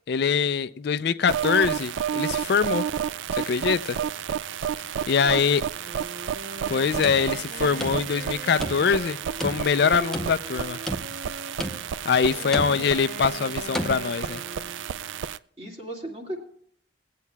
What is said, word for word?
Ele, em dois mil e quatorze, ele se formou, você acredita? E aí, pois é, ele se formou em dois mil e quatorze como melhor aluno da turma. Aí foi onde ele passou a visão pra nós, né? Isso você nunca